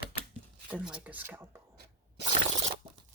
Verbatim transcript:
than like a scalpel.